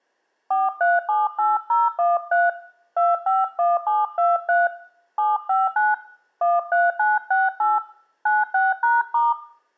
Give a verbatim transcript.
(no speech)